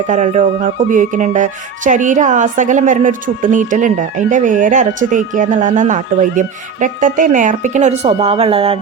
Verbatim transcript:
കരൾ രോഗങ്ങൾക്ക് ഉപയോഗിക്കുന്നുണ്ട്. ശരീരം ആസകലം വരുന്ന ഒരു ചുട്ടുനീറ്റലുണ്ട്, അതിൻ്റെ വേരെ അരച്ച് തേക്കുക എന്നുള്ളതാണ് നാട്ടുവൈദ്യം. രക്തത്തെ നേർപ്പിക്കുന്ന ഒരു സ്വഭാവം ഉള്ളതാണ്